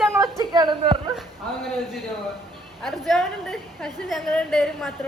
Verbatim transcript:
ഞങ്ങൾ ഒറ്റയ്ക്കാണെന്ന് പറഞ്ഞു. അർജുനുണ്ട്, പക്ഷെ ഞങ്ങൾ രണ്ടുപേരും മാത്രം.